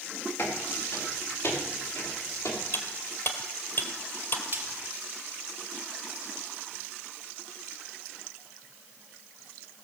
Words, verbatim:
(no speech)